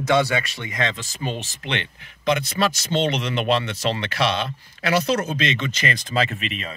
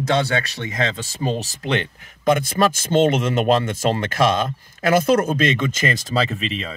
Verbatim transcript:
does actually have a small split, but it's much smaller than the one that's on the car, and I thought it would be a good chance to make a video.